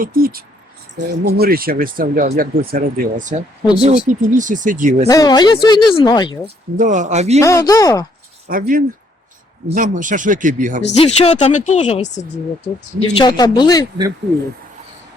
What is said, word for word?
Тут Могорича виставляв, як доця родилася. Вони отут у лісі сиділи. Да, а я цього й не знаю. Да, а він, а, да. а він нам шашлики бігав. З дівчатами теж ви сиділи тут. Дівчата були? Не було.